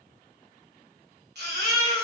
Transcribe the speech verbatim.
(no speech)